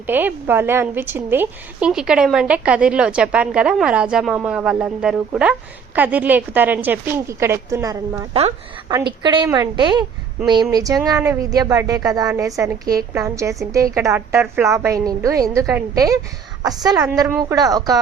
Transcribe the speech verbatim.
అంటే భలే అనిపించింది. ఇంక ఇక్కడ ఏమంటే కదిర్లో చెప్పాను కదా మా రాజామామ వాళ్ళందరూ కూడా కదిర్లో ఎక్కుతారని చెప్పి ఇంక ఇక్కడ ఎక్కుతున్నారనమాట. అండ్ ఇక్కడ ఏమంటే మేము నిజంగానే విద్య బర్త్డే కదా అనేసి అని కేక్ ప్లాన్ చేసింటే ఇక్కడ అట్టర్ ఫ్లాప్ అయినిండు. ఎందుకంటే అస్సలు అందరము కూడా ఒక